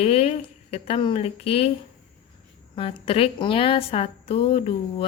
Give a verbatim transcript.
kita memiliki matriknya satu, dua,